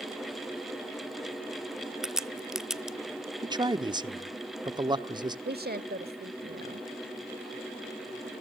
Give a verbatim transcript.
We tried these here, but the luck was just... We should go to sleep now.